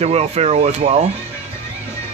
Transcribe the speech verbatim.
to Will Ferrell as well.